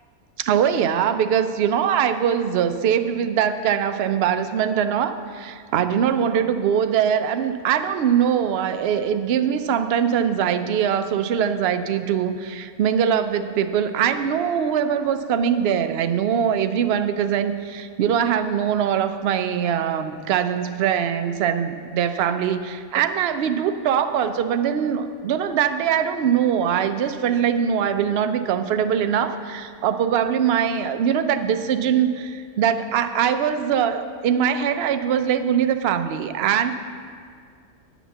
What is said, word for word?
Oh yeah, because you know I was uh, saved with that kind of embarrassment and all. I did not wanted to go there, and I don't know. I, it it give me sometimes anxiety or social anxiety to mingle up with people. I know whoever was coming there. I know everyone because I, you know, I have known all of my um, cousins, friends, and their family, and I, we do talk also. But then, you know, that day I don't know. I just felt like no, I will not be comfortable enough, or probably my, you know, that decision that I, I was uh, in my head, it was like only the family and